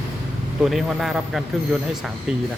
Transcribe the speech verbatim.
ตัวนี้ Honda รับประกันเครื่องยนต์ให้สามปีนะ